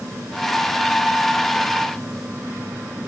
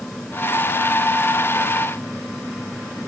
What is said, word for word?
(no speech)